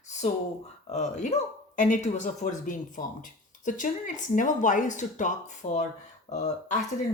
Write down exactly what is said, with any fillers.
So, uh, you know, N A two S O four is being formed. So, children, it's never wise to talk for uh, accident